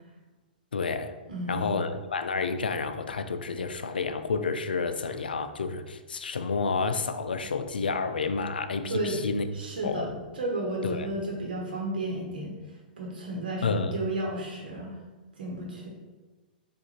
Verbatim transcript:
对，然后嗯往那儿一站，然后他就直接刷脸，或者是怎样，就是什么扫个手机二维码 A P P 对，那种。是的，这个我觉得对，就比较方便一点，不存在什么丢嗯。钥匙啊，进不去。